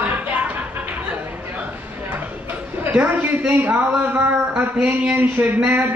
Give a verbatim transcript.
Don't you think all of our opinions should matter?